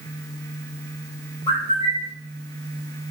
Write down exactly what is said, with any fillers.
(no speech)